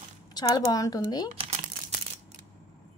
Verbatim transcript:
చాలా బాగుంటుంది.